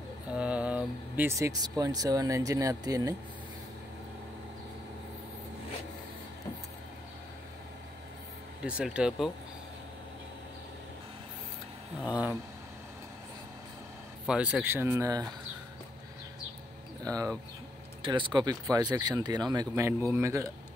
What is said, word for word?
B six point seven engine आती है। Diesel turbo, five section telescopic five section थी ना मेक मेन बूम में